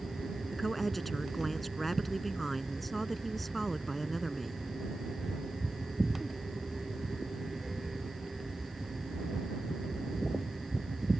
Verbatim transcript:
The coadjutor glanced rapidly behind and saw that he was followed by another man.